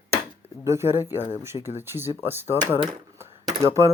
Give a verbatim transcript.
dökerek, yani bu şekilde çizip asite atarak yaparım.